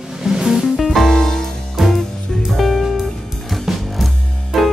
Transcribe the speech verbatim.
(no speech)